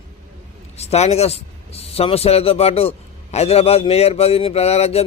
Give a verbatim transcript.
స్థానిక సమస్యలతో పాటు హైదరాబాద్ మేయర్ పదవిని ప్రజారాజ్యం